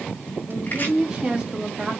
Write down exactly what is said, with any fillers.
Give me a chance to look out